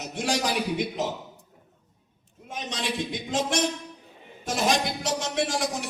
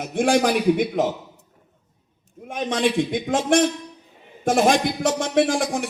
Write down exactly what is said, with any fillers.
জুলাই মানে কি বিপ্লব, জুলাই মানে কি বিপ্লব না? তাহলে হয় বিপ্লব মানবে, নাহলে কোনো